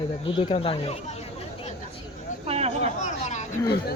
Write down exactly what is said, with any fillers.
বুধ কেন দাঁড়িয়ে